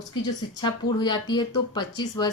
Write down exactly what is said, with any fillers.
उसकी जो शिक्षा पूर्ण हो जाती है तो पच्चीस वर्ष